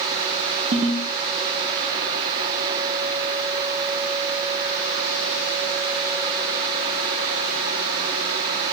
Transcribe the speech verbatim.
(no speech)